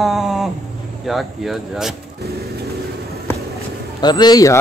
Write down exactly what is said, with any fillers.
क्या किया जाए। अरे यार